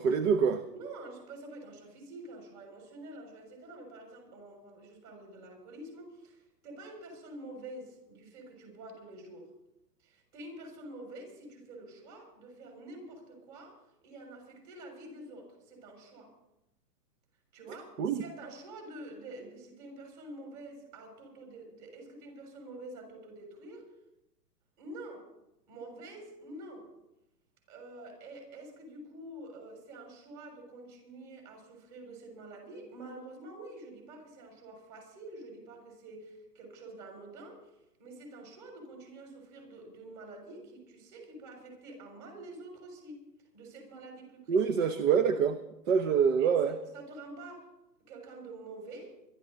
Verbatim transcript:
Entre les deux, quoi. Non, ça peut être un choix physique, un choix émotionnel, un choix et cetera. Mais par exemple, on, on va juste parler de l'alcoolisme. Tu n'es pas une personne mauvaise du fait que tu bois tous les jours. Tu es une personne mauvaise si tu fais le choix de faire n'importe quoi et en affecter la vie des autres. C'est un choix. Tu vois, oui. C'est un choix de, de, de si tu es une personne mauvaise à t'auto-détruire. Est-ce que tu es une personne mauvaise à t'auto-détruire? Non. Mauvaise, non. Euh, Est-ce que du coup, euh, c'est un choix de continuer à souffrir de cette maladie? Malheureusement, oui. Je ne dis pas que c'est un choix facile, je ne dis pas que c'est quelque chose d'anodin, mais c'est un choix de continuer à souffrir d'une maladie qui, tu sais, qui peut affecter à mal les autres aussi, de cette maladie plus précise. Oui, ça, je suis ouais, d'accord. Ça, je... ouais, ouais. Ça ne te rend pas quelqu'un de mauvais,